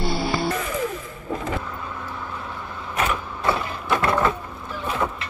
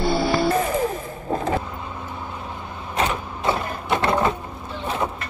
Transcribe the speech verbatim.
(no speech)